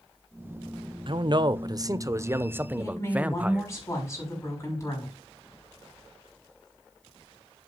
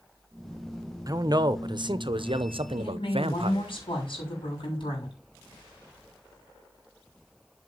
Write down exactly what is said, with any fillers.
I don't know, but Jacinto is yelling something about vampires. One more splice of the broken thread.